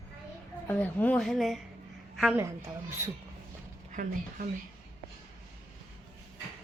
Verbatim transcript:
હવે હું હે ને સામે હાલતા આવું છું સામે સામે